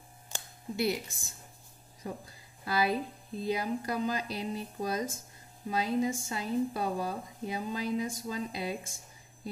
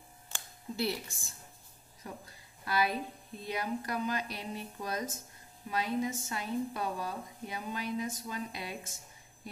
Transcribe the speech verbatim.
dx. So I m comma n equals minus sine power m minus one x